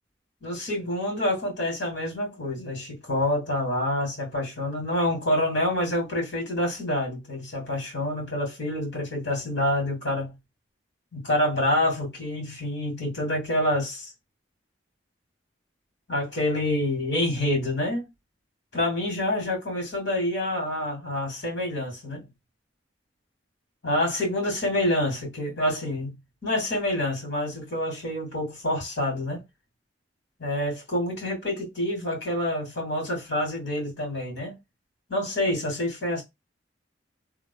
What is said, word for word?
No segundo acontece a mesma coisa. A Chicó tá lá, se apaixona. Não é um coronel, mas é o prefeito da cidade. Então ele se apaixona pela filha do prefeito da cidade. O cara, um cara bravo que, enfim, tem todas aquelas aquele enredo, né? Para mim já já começou daí a, a, a semelhança, né? A segunda semelhança, que assim, não é semelhança, mas o que eu achei um pouco forçado, né? É, ficou muito repetitivo aquela famosa frase dele também, né? Não sei, só sei que foi